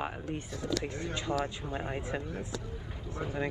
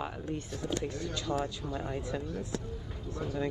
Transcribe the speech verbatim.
At least there's a place to charge for my items. So I'm gonna